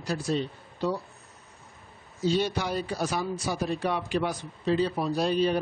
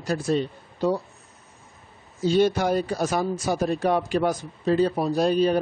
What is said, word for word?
Method से। तो ये था एक आसान सा तरीका, आपके पास पीडीएफ पहुंच जाएगी। अगर